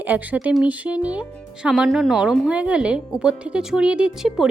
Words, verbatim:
একসাথে মিশিয়ে নিয়ে সামান্য নরম হয়ে গেলে উপর থেকে ছড়িয়ে দিচ্ছি